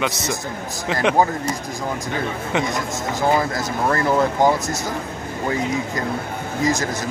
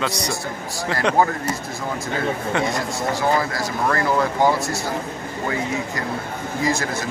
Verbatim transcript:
systems. And what it is designed to do is it's designed as a marine autopilot system where you can use it as a